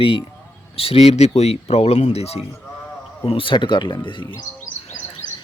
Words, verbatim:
ਵੀ ਸਰੀਰ ਦੀ ਕੋਈ ਪ੍ਰੋਬਲਮ ਹੁੰਦੀ ਸੀ ਉਹਨੂੰ ਸੈੱਟ ਕਰ ਲੈਂਦੇ ਸੀਗੇ।